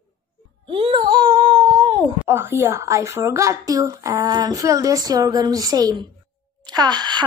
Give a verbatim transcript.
No! Oh yeah, I forgot you. And feel this, you're gonna be the same. Ha ha.